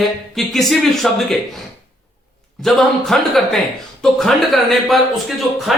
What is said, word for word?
कि किसी भी शब्द के जब हम खंड करते हैं तो खंड करने पर उसके जो खंड